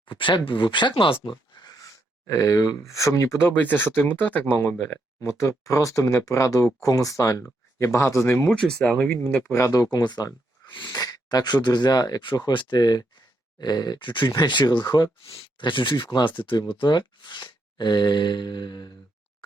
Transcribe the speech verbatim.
Взагалі класно. Що мені подобається, що той мотор так мало бере. Мотор просто мене порадував колосально. Я багато з ним мучився, але він мене порадував колосально. Так що, друзі, якщо хочете е, чуть-чуть менший розход, треба чуть-чуть вкласти той мотор. Е,